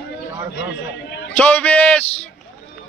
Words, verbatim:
चौबीस